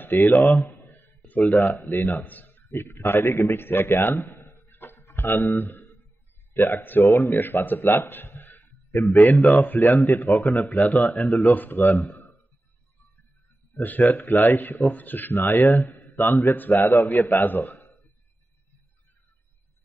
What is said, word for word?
Stehler, Fulda-Lehnertz. Ich beteilige mich sehr gern an der Aktion Mir schwarze Blatt. Im Wehender flirren die trockenen Blätter in der Luft rum. Es hört gleich auf zu schneien, dann wird's weiter wie besser.